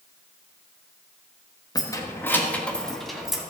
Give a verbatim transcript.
(no speech)